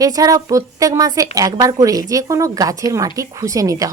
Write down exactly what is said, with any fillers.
এছাড়াও প্রত্যেক মাসে একবার করে যে কোনো গাছের মাটি খুঁজে নিতে হবে।